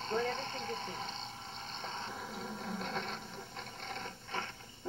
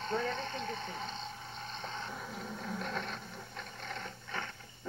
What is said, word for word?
Join everything this week.